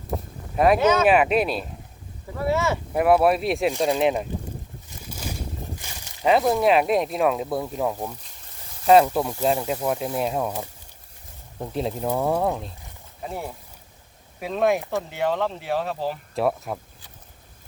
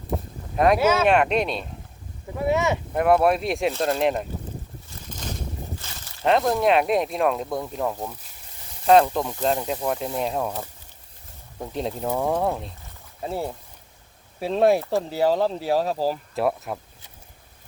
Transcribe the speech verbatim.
หายุ่งยากดินี่ไปว่าบอยพี่เส้นตัวนั้นแน่น่ะหาเบิ่งยากดิพี่น้องเดี๋ยวเบิ่งพี่น้องผมห้างต้มเกลือตั้งแต่พอแต่แม่เฮาครับเบิ่งที่ไหนพี่น้องนี่อันนี้เป็นไม้ต้นเดียวลำเดียวครับผมเจาะครับ